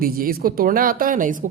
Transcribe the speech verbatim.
दीजिए। इसको तोड़ना आता है ना, इसको